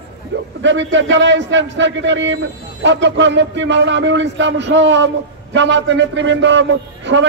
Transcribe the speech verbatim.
দেবিদ্যার জেলা ইসলাম সেক্রেটারি অধ্যক্ষ মুফতি মাওলানা আমিরুল ইসলাম সহ জামাতের নেতৃবৃন্দ